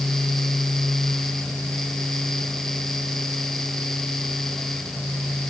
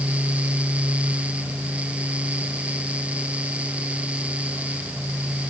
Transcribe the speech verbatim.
(no speech)